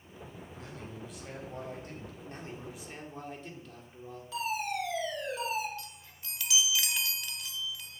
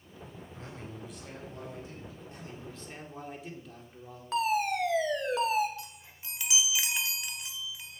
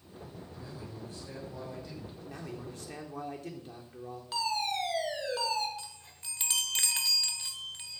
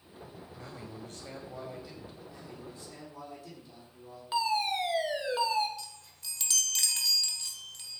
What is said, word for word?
I don't understand why I didn't. I don't understand why I didn't, after all.